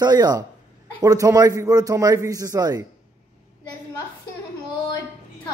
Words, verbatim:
Tell ya. What did Tom Ivey, what did Tom Ivey used to say? There's nothing more